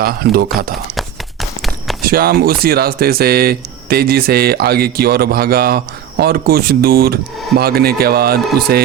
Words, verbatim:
धोखा था। श्याम उसी रास्ते से तेजी से आगे की ओर भागा और कुछ दूर भागने के बाद उसे